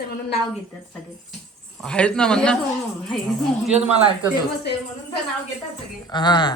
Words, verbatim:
म्हणून नाव घेतात सगळे. आहेत ना म्हणणं तेच मला ऐकत म्हणून नाव घेतात सगळे. हा